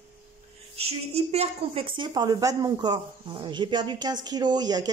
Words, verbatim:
Je suis hyper complexée par le bas de mon corps. Euh, j'ai perdu quinze kilos il y a quelques